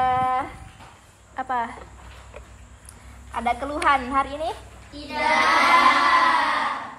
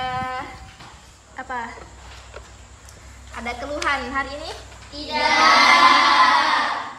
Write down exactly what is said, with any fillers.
Uh, apa? Ada keluhan hari ini? Tidak.